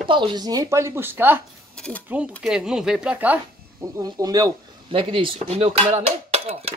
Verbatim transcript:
pausazinho para ele buscar o prumo, porque não veio pra cá. O, o, o meu, como é que diz? O meu cameraman, ó,